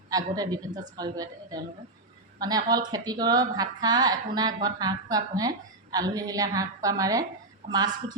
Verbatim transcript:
আগতে ডিফেন্সত চাকৰি কৰে তেওঁলোকে মানে অকল খেতি কৰ ভাত খা একো নাই ঘৰত হাঁহ কুকুৰা পোহে আলহী আহিলে হাঁহ কুকুৰা মাৰে মাছ পুঠি